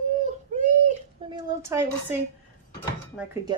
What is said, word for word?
Maybe a little tight, we'll see. And I could get